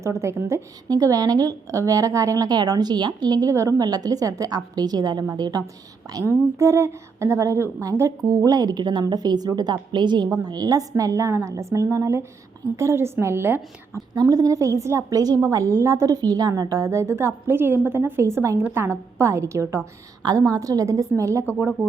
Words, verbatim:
കൊടുത്തേക്കുന്നത്. നിങ്ങൾക്ക് വേണമെങ്കിൽ വേറെ കാര്യങ്ങളൊക്കെ ആഡ് ഓൺ ചെയ്യാം, ഇല്ലെങ്കിൽ വെറും വെള്ളത്തിൽ ചേർത്ത് അപ്ലൈ ചെയ്താലും മതി കേട്ടോ. ഭയങ്കര എന്താ പറയുക, ഒരു ഭയങ്കര കൂളായിരിക്കും കേട്ടോ നമ്മുടെ ഫേസിലോട്ട് ഇത് അപ്ലൈ ചെയ്യുമ്പോൾ. നല്ല സ്മെല്ലാണ്. നല്ല സ്മെല്ലെന്ന് പറഞ്ഞാൽ ഭയങ്കര ഒരു സ്മെല്ല്. നമ്മളിതിങ്ങനെ ഫേസിൽ അപ്ലൈ ചെയ്യുമ്പോൾ വല്ലാത്തൊരു ഫീലാണ് കേട്ടോ. അതായത് ഇത് അപ്ലൈ ചെയ്യുമ്പോൾ തന്നെ ഫേസ് ഭയങ്കര തണുപ്പായിരിക്കും കേട്ടോ. അത് മാത്രമല്ല ഇതിൻ്റെ സ്മെല്ലൊക്കെ കൂടെ